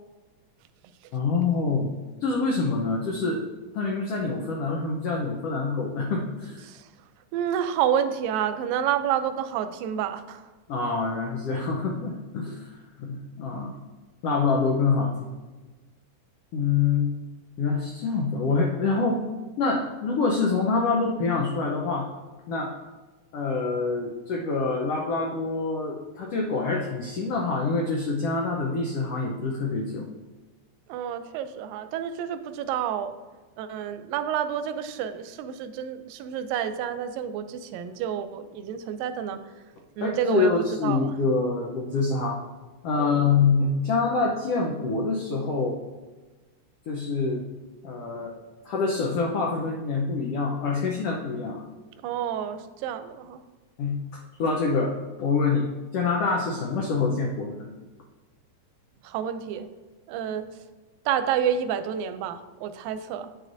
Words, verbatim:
哦，这是为什么呢？就是它明明在纽芬兰，为什么叫纽芬兰狗呢？嗯，好问题啊，可能拉布拉多更好听吧。啊，原来是这样。啊，拉布拉多更好听。嗯，原来是这样的。我还然后那如果是从拉布拉多培养出来的话，那呃这个拉布拉多它这个狗还是挺新的哈，因为就是加拿大的历史好像也不是特别久。哦，确实哈，但是就是不知道，嗯，拉布拉多这个省是不是真，是不是在加拿大建国之前就已经存在的呢？嗯，哎，这个我也不这又是一知道。个冷知识哈。嗯，加拿大建国的时候，就是呃，它的省份划分跟今年不一样，而且跟现在不一样。哦，是这样的哈。哎，说到这个，我问你，加拿大是什么时候建国的呢？好问题。嗯，大大约一百多年吧，我猜测。